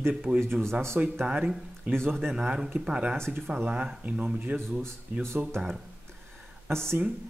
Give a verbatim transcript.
Depois de os açoitarem, lhes ordenaram que parasse de falar em nome de Jesus e o soltaram. Assim,